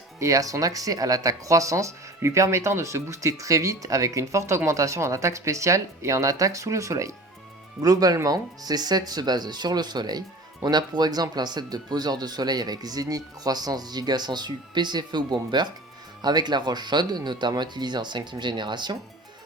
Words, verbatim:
et a son accès à l'attaque croissance, lui permettant de se booster très vite avec une forte augmentation en attaque spéciale et en attaque sous le soleil. Globalement, ces sets se basent sur le soleil. On a pour exemple un set de poseur de soleil avec Zénith, Croissance, Giga Sensu, P C Feu ou Bomberg, avec la roche chaude, notamment utilisée en cinquième génération.